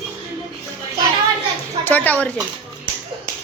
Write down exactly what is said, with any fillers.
छोटा वर्जन